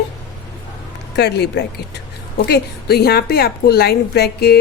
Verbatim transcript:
Curly bracket. Okay, तो यहाँ पे आपको लाइन ब्रैकेट